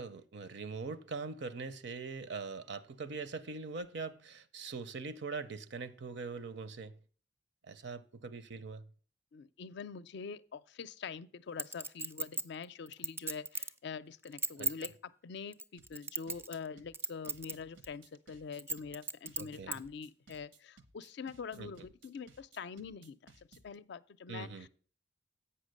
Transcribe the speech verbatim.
अ, remote काम करने से अ, आपको कभी ऐसा फ़ील हुआ कि आप सोशली थोड़ा डिस्कनेक्ट हो गए हो लोगों से? ऐसा आपको कभी फ़ील हुआ? इवन मुझे ऑफिस टाइम पे थोड़ा-सा फ़ील हुआ दैट मैं सोशली जो है अ, डिस्कनेक्ट हो गई हूँ। अच्छा, लाइक अपने पीपल जो अ, लाइक मेरा जो फ्रेंड सर्कल है, जो मेरा फ जो मेरे ओके। फैमिली है, उससे मैं थोड़ा हुँ, दूर हो गई हुँ। थी क्योंकि मेरे पास टाइम ही नहीं था। सबसे पहली बात तो जब हुँ, मैं हुँ।